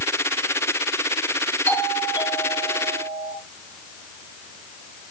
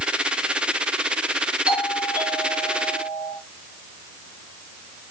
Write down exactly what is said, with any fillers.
(no speech)